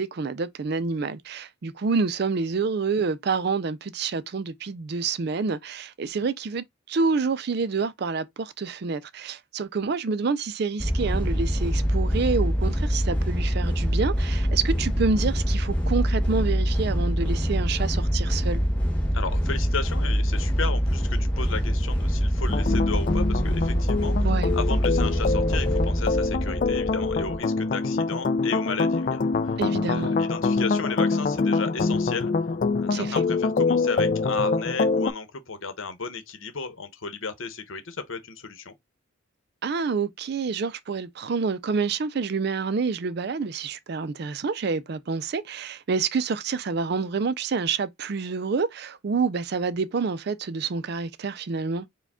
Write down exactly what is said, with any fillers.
et qu'on adopte un animal. Du coup, nous sommes les heureux euh, parents d'un petit chaton depuis deux semaines. Et c'est vrai qu'il veut toujours filer dehors par la porte-fenêtre. Sauf que moi, je me demande si c'est risqué hein, de le laisser explorer ou au contraire si ça peut lui faire du bien. Est-ce que tu peux me dire ce qu'il faut concrètement vérifier avant de laisser un chat sortir seul? Alors, félicitations, et c'est super en plus que tu poses la question de s'il faut le laisser dehors ou pas, parce qu'effectivement, Ouais, avant de laisser un chat sortir, il faut penser à sa sécurité évidemment, et au risque d'accident et aux maladies également. Euh, évidemment, L'identification et les vaccins, c'est déjà essentiel. Euh, c'est Certains fait. préfèrent commencer avec un harnais ou un enclos pour garder un bon équilibre entre liberté et sécurité, ça peut être une solution. Ah OK, genre je pourrais le prendre comme un chien, en fait, je lui mets un harnais et je le balade, mais c'est super intéressant, j'y avais pas pensé. Mais est-ce que sortir, ça va rendre vraiment, tu sais, un chat plus heureux ou bah, ça va dépendre en fait de son caractère finalement?